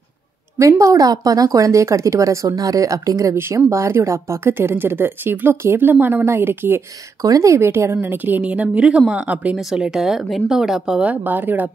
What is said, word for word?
வெண்பாவோட அப்பா தான் குழந்தைய கடத்திட்டு வர சொன்னாரு அப்படிங்கிற விஷயம் பாரதியோட அப்பாவுக்கு தெரிஞ்சிருது. இவ்வளோ கேவலமானவனா இருக்கியே, குழந்தைய வேட்டையாடணும்னு நினைக்கிறியே, நீ என்ன மிருகமா அப்படின்னு சொல்லிட்டு வெண்பாவோட அப்பாவை பாரதியோட